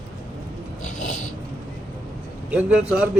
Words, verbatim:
எங்கள் சார்பில்